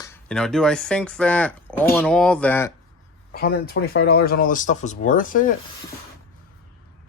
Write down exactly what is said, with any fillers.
You know, do I think that all in all that one hundred twenty-five dollars on all this stuff was worth it?